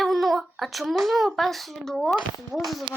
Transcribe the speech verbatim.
Ну, а чому у нього перший відос був з